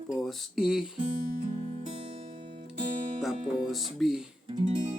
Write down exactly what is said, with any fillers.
tapos E, tapos B.